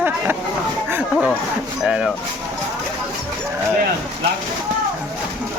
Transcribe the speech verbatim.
Oh, ano. Ayan, vlog.